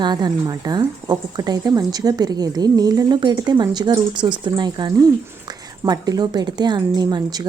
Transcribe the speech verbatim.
కాదనమాట. ఒక్కొక్కటైతే మంచిగా పెరిగేది. నీళ్ళల్లో పెడితే మంచిగా రూట్స్ వస్తున్నాయి, కానీ మట్టిలో పెడితే అన్నీ మంచిగా